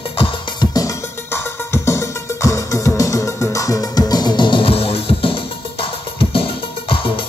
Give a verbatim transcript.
(no speech)